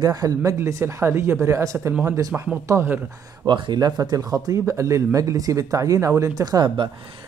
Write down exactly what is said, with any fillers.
نجاح المجلس الحالي برئاسة المهندس محمود طاهر وخلافة الخطيب للمجلس بالتعيين أو الانتخاب.